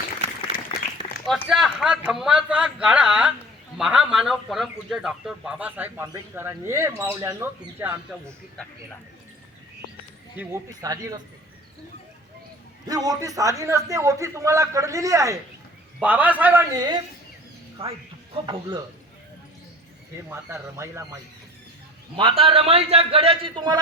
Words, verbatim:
अशा हा धम्माचा गाळा महामानव परमपूज्य डॉक्टर बाबासाहेब आंबेडकरांनी मावल्यानं तुमच्या आमच्या ओटीत टाकलेला आहे। ही ओटी साधी नसते, ही ओटी साधी नसते, ओटी तुम्हाला कळलेली आहे। बाबासाहेबांनी काय दुःख भोगलं हे माता रमाईला माहिती। माता रमाईच्या गड्याची तुम्हाला